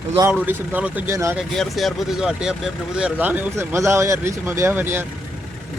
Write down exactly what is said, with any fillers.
તો આપણું રિસીમ ચાલુ થઈ ગયું ને આ કંઈક એર છે યાર બધું જો આ ટેપ ટેપ ને બધું યાર જામ એવું છે મજા આવે યાર રિસીમમાં બેહવાની યાર